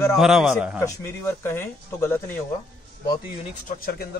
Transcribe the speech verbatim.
अगर आप इसे कश्मीरी वर्क कहें तो गलत नहीं होगा। बहुत ही यूनिक स्ट्रक्चर के अंदर